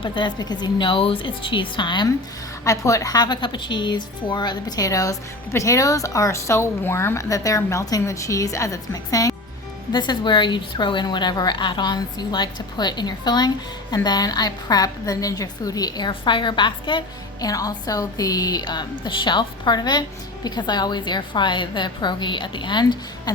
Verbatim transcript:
but that's because he knows it's cheese time. I put half a cup of cheese for the potatoes. The potatoes are so warm that they're melting the cheese as it's mixing. This is where you throw in whatever add-ons you like to put in your filling. And then I prep the Ninja Foodi air fryer basket and also the, um, the shelf part of it, because I always air fry the pierogi at the end. And